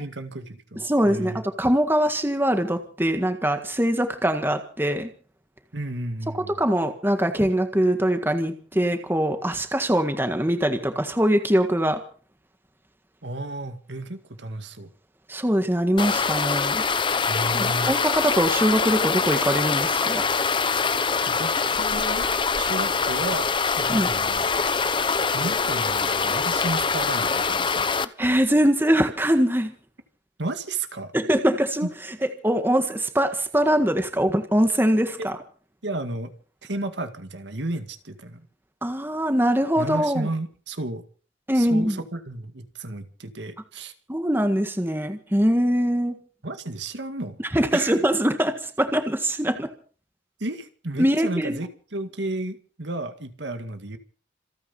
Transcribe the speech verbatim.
感覚聞くと。そうですね。あと、鴨川シーワールドってなんか水族館があって、うんうんそことかもなんか見学というかに行って、こう、アシカショーみたいなの見たりとか、そういう記憶が、うん。ああ、えー結構楽しそう。そうですね、ありましたね。大あ阪だと修学旅行どこ行かれるんですか？僕の中学校は、えっとはい。ね、三重県のマジシンスカイランドってわかります？えー全然わかんない。マジっすか？なんかしも、え、お、温泉、スパ、スパランドですか？お温泉ですえ、か？いや、あの、テーマパークみたいな遊園地って言ったら、ああー、なるほど。長島、そう、えそう、そこえにいつも行ってて、そうなんですね。へえ。マジで知らんの？なんかしますが、スパランド知らない。え、めっ三ちゃなんか重県。絶叫系がいっぱいあるので